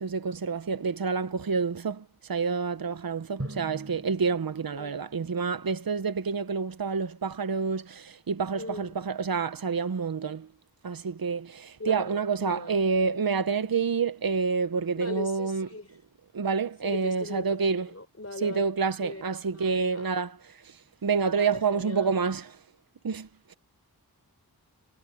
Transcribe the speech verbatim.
Los de conservación. De hecho, ahora la han cogido de un zoo. Se ha ido a trabajar a un zoo. O sea, es que él tiene un máquina, la verdad. Y encima de esto desde pequeño que le gustaban los pájaros y pájaros, pájaros, pájaros. O sea, sabía un montón. Así que, tía, una cosa. Eh, me voy a tener que ir eh, porque tengo... Vale, sí, sí. Vale, sí, eh, o sea, tengo que irme. Vale, sí, tengo clase. Vale. Así que, nada. Venga, otro día jugamos un poco más.